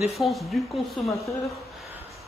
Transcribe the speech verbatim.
défense du consommateur